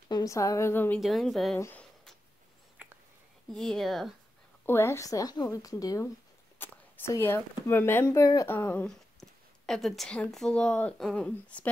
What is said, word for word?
I'm sorry we're going to be doing, but yeah. Oh, actually, I know what we can do. So, yeah, remember um, at the tenth vlog, um,